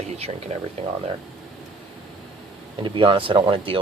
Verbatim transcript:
heat shrink and everything on there. And to be honest, I don't want to deal